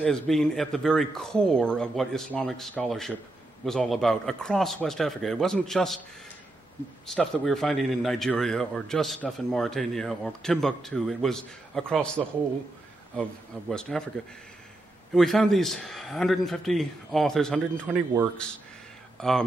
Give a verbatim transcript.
as being at the very core of what Islamic scholarship was all about across West Africa. It wasn't just stuff that we were finding in Nigeria or just stuff in Mauritania or Timbuktu. It was across the whole of, of West Africa. And we found these one hundred fifty authors, one hundred twenty works, um,